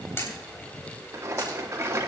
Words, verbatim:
(no speech)